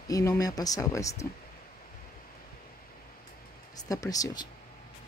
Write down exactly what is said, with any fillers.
y no me ha pasado esto. Está precioso.